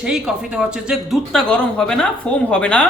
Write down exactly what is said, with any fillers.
সেই কফিতে হচ্ছে যে দুধটা গরম হবে না, ফোম হবে না,